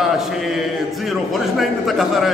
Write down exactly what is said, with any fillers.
Σε τζίρο χωρίς να είναι τα καθαρά